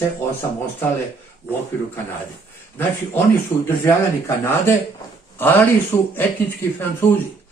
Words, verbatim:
osam ostale u okviru Kanade. Znači, oni su državljani Kanade, ali su etnički Francuzi.